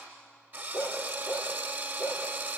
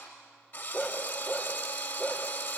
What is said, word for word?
(no speech)